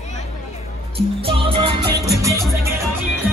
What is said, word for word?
(no speech)